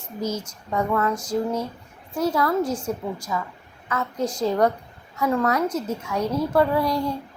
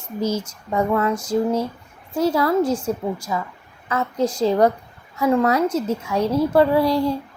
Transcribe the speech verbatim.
इस बीच भगवान शिव ने श्री राम जी से पूछा, आपके सेवक हनुमान जी दिखाई नहीं पड़ रहे हैं।